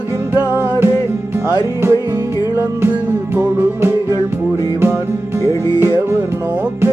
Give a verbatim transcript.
அறிவை இழந்து கொடுமைகள் புரிவார் எளியவர் நோக்க